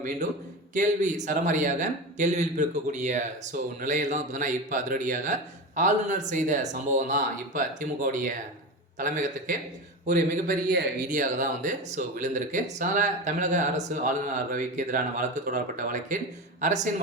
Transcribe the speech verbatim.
மீண்டும் கேள்வி சரமாரியாக கேள்வியில் இருக்கக்கூடிய ஸோ நிலையில் தான் பார்த்தீங்கன்னா இப்போ அதிரடியாக ஆளுநர் செய்த சம்பவம் தான் இப்போ திமுகவுடைய தலைமையகத்துக்கு ஒரு மிகப்பெரிய இடியாக தான் வந்து ஸோ விழுந்திருக்கு. சால தமிழக அரசு ஆளுநர் ரவிக்கு எதிரான வழக்கு தொடரப்பட்ட வழக்கில் அரசின்